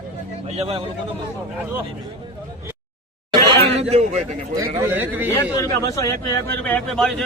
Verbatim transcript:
બસો એક રૂપિયા એક બાવીસ